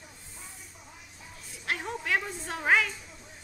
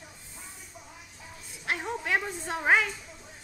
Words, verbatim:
I hope Ambrose is alright.